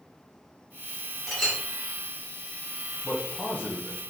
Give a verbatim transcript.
But positive.